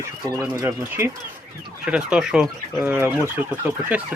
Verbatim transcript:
половину вже вночі, через те, що е, мусив то все почистити.